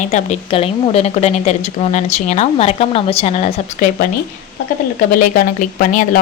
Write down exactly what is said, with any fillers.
அனைத்து அப்டேட்களையும் உடனுக்குடனே தெரிஞ்சுக்கணும்னு நினச்சிங்கன்னா மறக்காமல் நம்ம சேனலை சப்ஸ்கிரைப் பண்ணி பக்கத்தில் இருக்க பெல் ஐக்கானை கிளிக் பண்ணி அதில்